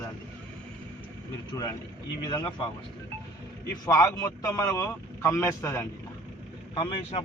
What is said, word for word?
మీరు చూడండి ఈ విధంగా ఫాగ్ వస్తుంది. ఈ ఫాగ్ మొత్తం మనకు కమ్మేస్తుందండి. కమ్మేసినప్పుడు